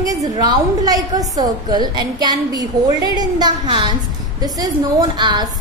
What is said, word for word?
is round like a circle and can be holded in the hands. This is known as